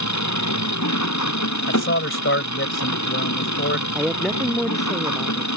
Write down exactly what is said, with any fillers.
I saw their stars get some ground before. I have nothing more to say about it.